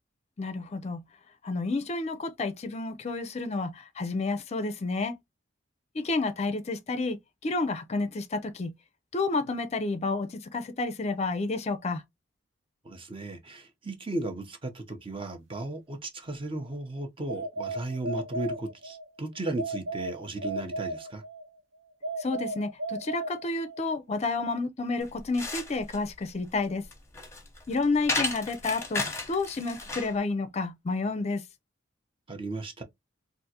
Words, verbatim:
なるほど。あの、印象に残った一文を共有するのは始めやすそうですね。意見が対立したり、議論が白熱したとき、どうまとめたり場を落ち着かせたりすればいいでしょうか。そうですね。意見がぶつかったときは、場を落ち着かせる方法と話題をまとめること、どちらについてお知りになりたいですか？そうですね。どちらかというと、話題をまとめるコツについて詳しく知りたいです。いろんな意見が出た後、どう締めくくればいいのか迷うんです。ありました。